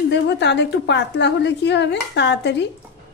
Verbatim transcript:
দেবো, তাহলে একটু পাতলা হলে কি হবে, তাড়াতাড়ি